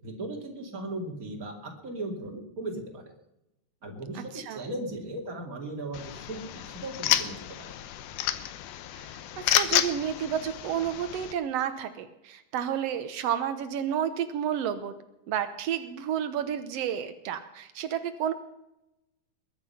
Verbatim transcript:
ভেতরে কিন্তু সহানুভূতি বা আত্মনিয়ন্ত্রণ কমে যেতে পারে। আর ভবিষ্যতে আচ্ছা। চ্যালেঞ্জ এলে তারা মানিয়ে নেওয়ার যে শক্তি সেটাও কিন্তু কমে যেতে পারে। আচ্ছা, যদি নেতিবাচক অনুভূতিটা না থাকে, তাহলে সমাজে যে নৈতিক মূল্যবোধ বা ঠিক ভুল বোধের যেটা, সেটাকে কোন